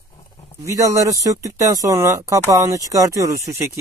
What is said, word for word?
Vidaları söktükten sonra kapağını çıkartıyoruz şu şekilde.